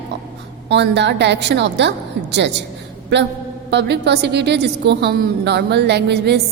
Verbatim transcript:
On the direction of the जज। Public prosecutor, जिसको हम नॉर्मल लैंग्वेज में